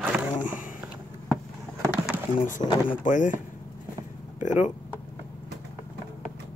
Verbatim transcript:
Como solo no puede, pero